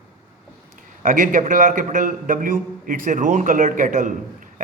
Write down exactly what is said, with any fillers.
Again, capital R, capital W, it's a roan colored cattle.